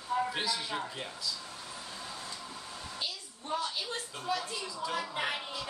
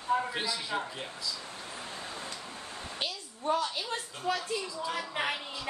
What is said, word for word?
This is your guess. It's raw. It was twenty-one ninety-nine.